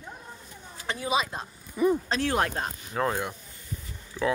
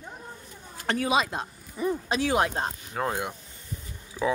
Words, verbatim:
And you like that? Mm. And you like that? Oh, yeah.